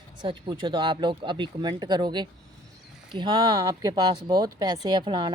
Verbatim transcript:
सच पूछो तो आप लोग अभी कमेंट करोगे कि हाँ आपके पास बहुत पैसे है फलाना